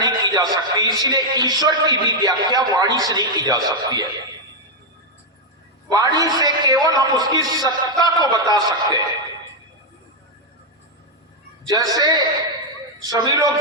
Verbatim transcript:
की जा सकती, इसलिए ईश्वर की भी व्याख्या वाणी से नहीं की जा सकती है। वाणी से केवल हम उसकी सत्ता को बता सकते हैं। जैसे सभी लोग